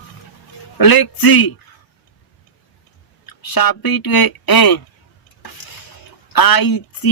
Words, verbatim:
Lecture chapitre un Haïti